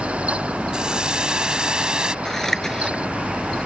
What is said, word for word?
(no speech)